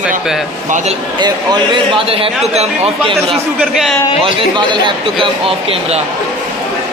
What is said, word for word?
सकते हैं बादल ऑलवेज बादल have to come of camera करके आया है ऑलवेज बादल have to come of camera